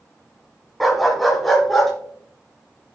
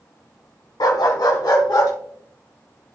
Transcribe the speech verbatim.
(no speech)